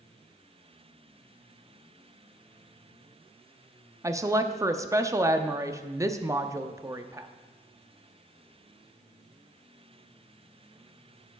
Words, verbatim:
I select for a special admiration this modulatory path.